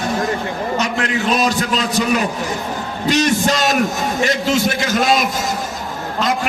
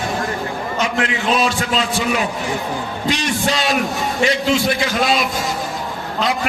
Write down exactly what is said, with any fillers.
अब मेरी गौर से बात सुन लो। बीस साल एक दूसरे के खिलाफ आपने